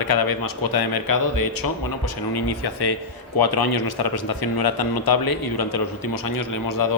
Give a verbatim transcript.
cada vez más cuota de mercado. De hecho, bueno, pues en un inicio hace cuatro años nuestra representación no era tan notable y durante los últimos años le hemos dado